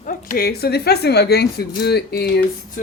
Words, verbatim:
Okay, so the first thing we're going to do is to